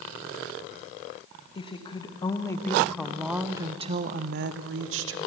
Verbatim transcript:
If it could only be prolonged until Ahmed reached her.